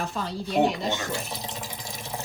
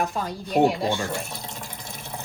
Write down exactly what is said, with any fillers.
放一点点的水。